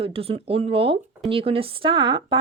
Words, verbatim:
so it doesn't unroll. And you're going to start by